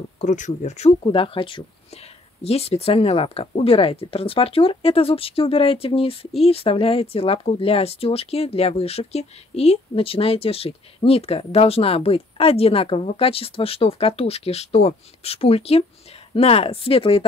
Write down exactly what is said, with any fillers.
кручу-верчу, куда хочу. Есть специальная лапка. Убираете транспортер, это зубчики убираете вниз и вставляете лапку для стежки, для вышивки и начинаете шить. Нитка должна быть одинакового качества, что в катушке, что в шпульке. На светлые